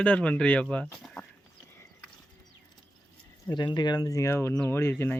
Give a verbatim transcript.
Order பண்ணுறியாப்பா? ரெண்டு கிடந்துச்சுங்க, ஒன்று ஓடிடுச்சுண்ணா.